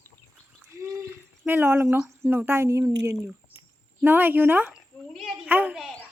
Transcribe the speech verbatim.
ไม่ร้อนหรอกเนาะหนูใต้นี้มันเย็นอยู่เนาะไอคิวเนาะหนูเนี่ยดีโดนแดดอ่ะ